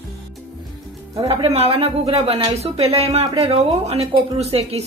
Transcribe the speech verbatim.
હવે આપણે માવાના ઘૂઘરા બનાવીશું. પહેલા એમાં આપણે રવો અને કોપરું શેકીશું.